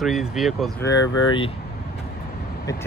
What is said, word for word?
These vehicles very very